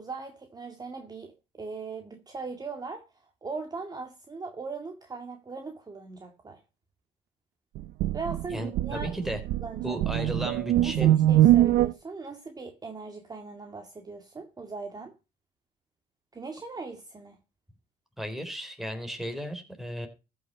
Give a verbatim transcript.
uzay teknolojilerine bir e, bütçe ayırıyorlar. Oradan aslında oranın kaynaklarını kullanacaklar. Ve aslında yani tabii ki de bu ayrılan bütçe... Nasıl bir şey söylüyorsun? Nasıl bir enerji kaynağından bahsediyorsun uzaydan? Güneş enerjisi mi? Hayır. Yani şeyler... E...